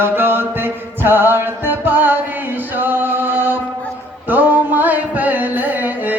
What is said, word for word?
জগতে ছাড়তে পারি সব তোমায় পেলে।